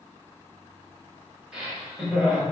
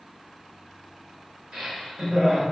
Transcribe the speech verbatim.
(no speech)